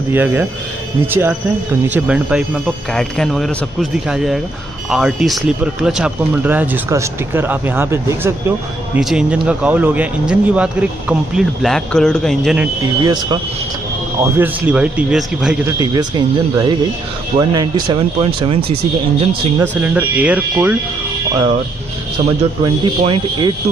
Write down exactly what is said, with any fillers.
दिया गया। नीचे आते हैं तो नीचे बेंड पाइप में आपको कैट कैन वगैरह सब कुछ दिखाया जाएगा। आरटी स्लीपर क्लच आपको मिल रहा है जिसका स्टिकर आप यहाँ पे देख सकते हो। नीचे इंजन का काउल हो गया। इंजन की बात करें कंप्लीट ब्लैक कलर्ड का इंजन है टीवीएस का। ऑब्वियसली भाई टीवीएस की बाइक है तो टीवीएस का इंजन रह गई। One ninety seven point seven CC का engine, single cylinder air cooled और समझो ट्वेंटी पॉइंट एट टू